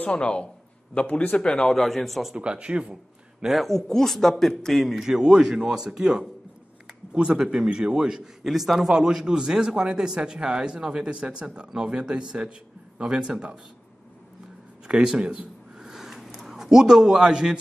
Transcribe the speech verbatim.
operacional da Polícia Penal do agente socioeducativo, né, o custo da P P M G hoje, nossa, aqui, ó, o custo da P P M G hoje, ele está no valor de duzentos e quarenta e sete reais e noventa e sete centavos. noventa e sete, noventa centavos. Acho que é isso mesmo. O do agente